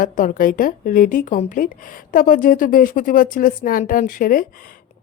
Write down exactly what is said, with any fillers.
আর তরকারিটা ready complete. তারপর যেহেতু বৃহস্পতিবার ছিল স্নান টান সেরে